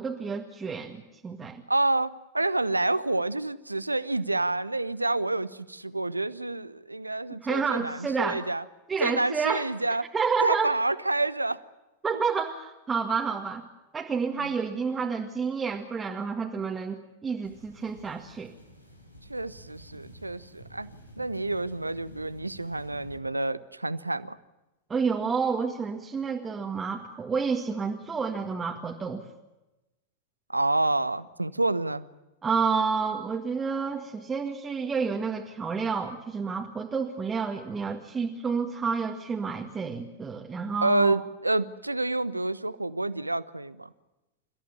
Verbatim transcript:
都比较卷，现在。哦，而且很来火，就是只剩一家，那一家我有去吃过，我觉得是应该是很好最难吃的，吃的一家，最难吃。最难吃的一家，店好好开着。好吧，好吧，那肯定他有一定他的经验，不然的话他怎么能一直支撑下去？确实是，确实。哎，那你有什么就比如你喜欢的你们的川菜吗？哦有哦，我喜欢吃那个麻婆，我也喜欢做那个麻婆豆腐。哦，怎么做的呢？呃，我觉得首先就是要有那个调料，就是麻婆豆腐料，你要去中超要去买这个，然呃后呃，这个用比如说火锅底料可以吗？